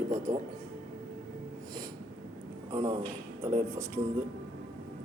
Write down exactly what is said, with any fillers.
பார்த்தோம். ஆனால் தலைவர் ஃபஸ்ட்லேருந்து